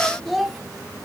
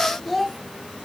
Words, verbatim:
Yes.